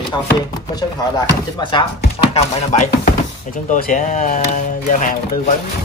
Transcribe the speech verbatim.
Thông Xuyên với số điện thoại là không chín ba sáu sáu không bảy năm bảy thì chúng tôi sẽ giao hàng tư vấn